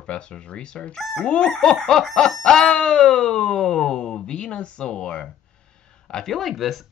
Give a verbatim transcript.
Professor's research. Whoa! Venusaur. I feel like this